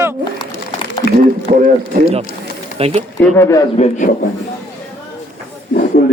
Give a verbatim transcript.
পরে আসছেন, এভাবে আসবেন সবাই।